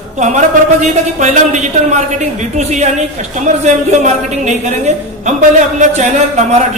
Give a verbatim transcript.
तो हमारा पर्पज ये था कि पहले हम डिजिटल मार्केटिंग बी टू सी यानी कस्टमर से हम जो मार्केटिंग नहीं करेंगे, हम पहले अपना चैनल हमारा